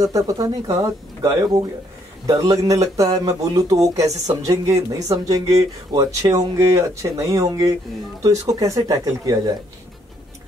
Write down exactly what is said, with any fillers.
पता नहीं कहाँ गायब हो गया। डर लगने लगता है, मैं बोलूँ तो वो कैसे समझेंगे, नहीं समझेंगे, वो अच्छे होंगे, अच्छे नहीं होंगे, तो इसको कैसे टैकल किया जाए।